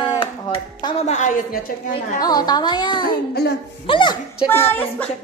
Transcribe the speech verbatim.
Oh, tama ba ayos niya? Check nga natin. Oo, tama yan. Ay, ala. Hala, check natin. Check